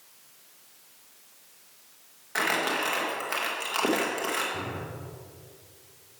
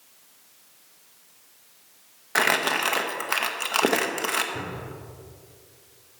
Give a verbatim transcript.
(no speech)